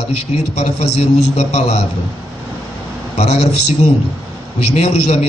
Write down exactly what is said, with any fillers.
escrito para fazer uso da palavra. Parágrafo segundo. Os membros da mesa